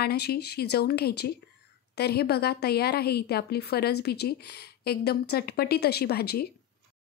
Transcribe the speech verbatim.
छान अशी शिजवून घ्यायची। तर हे बघा तयार आहे इथे आपली फरसबीची एकदम चटपटीत अशी भाजी।